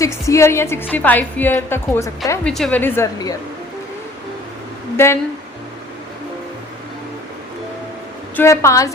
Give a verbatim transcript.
Six year या sixty five year तक हो सकता है, which ever is earlier. Then जो है पाँच